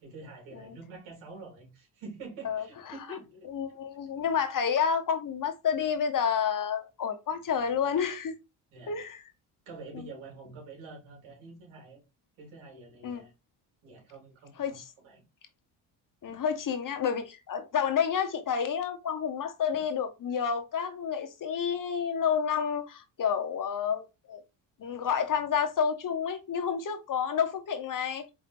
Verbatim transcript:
Thì thứ hai thì là nước mắt cá sấu rồi. Ờ. Nhưng mà thấy uh, Quang Hùng Master D bây giờ ổn quá trời luôn. Yeah. Có vẻ bây giờ Quang Hùng có vẻ lên hơn cả Hiếu thứ hai. Hiếu thứ hai giờ này ừ. nhạc không không hơi không, bạn. Ừ, hơi chìm nhá, bởi vì dạo gần đây nhá, chị thấy Quang Hùng Master D được nhiều các nghệ sĩ lâu năm kiểu uh, gọi tham gia show chung ấy, như hôm trước có Noo Phước Thịnh này,